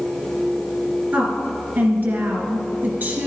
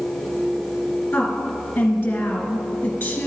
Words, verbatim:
Up and down the two